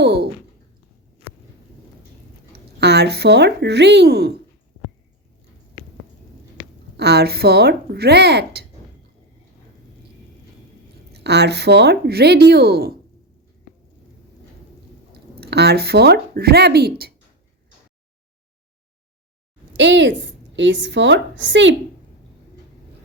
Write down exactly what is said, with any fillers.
R for ring. R for rat. R for radio. R for rabbit. S. S for sheep.